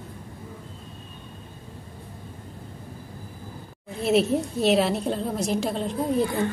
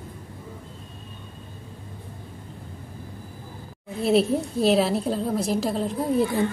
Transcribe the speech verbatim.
और ये देखिए ये रानी कलर का, मजेंटा कलर का, ये